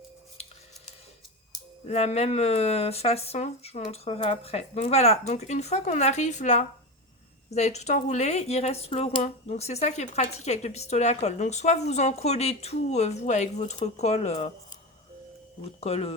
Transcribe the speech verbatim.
la même euh, façon, je vous montrerai après. Donc voilà, donc une fois qu'on arrive là, vous avez tout enroulé, il reste le rond. Donc c'est ça qui est pratique avec le pistolet à colle. Donc soit vous en collez tout, euh, vous, avec votre colle, euh, votre colle... Euh,